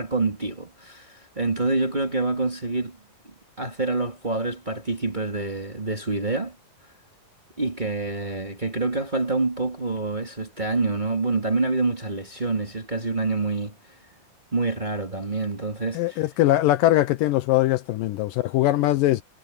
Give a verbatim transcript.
contigo. Entonces yo creo que va a conseguir hacer a los jugadores partícipes de, de su idea y que, que creo que ha faltado un poco eso este año, ¿no? Bueno, también ha habido muchas lesiones y es casi un año muy, muy raro también, entonces... Es que la, la carga que tienen los jugadores ya es tremenda, o sea, jugar más de